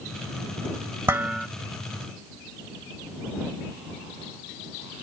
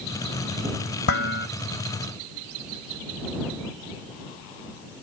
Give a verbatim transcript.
(no speech)